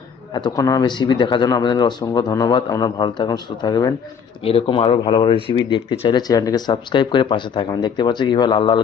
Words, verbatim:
এতক্ষণ আমার রেসিপি দেখার জন্য আপনাদেরকে অসংখ্য ধন্যবাদ। আপনারা ভালো থাকুন, সুস্থ থাকবেন। এরকম আরও ভালো ভালো রেসিপি দেখতে চাইলে চ্যানেলটিকে সাবস্ক্রাইব করে পাশে থাকবেন। দেখতে পাচ্ছি কীভাবে লাল লাল